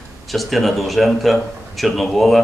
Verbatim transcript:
частина Довженка, Чорновола.